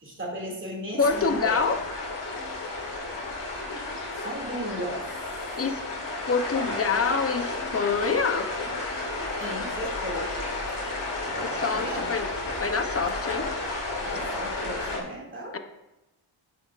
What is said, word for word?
Estabeleceu imenso. Portugal. Es... Portugal, Espanha. Sim, acertou. Sorte, foi, foi na sorte, hein?